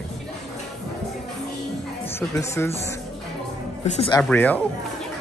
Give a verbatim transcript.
So this is, this is Abrielle?